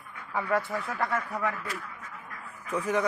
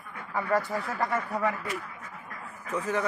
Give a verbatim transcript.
আমরা ছয়শো টাকার খাবার দিই। ছয়শো টাকা